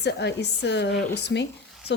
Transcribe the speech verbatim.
इस उसमें। सो